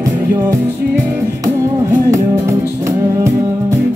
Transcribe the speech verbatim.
勇气，我还有着。